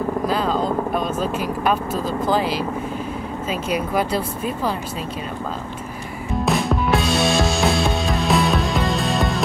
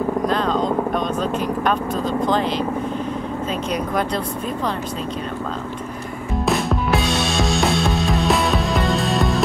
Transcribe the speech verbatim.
Now I was looking up to the plane, thinking what those people are thinking about.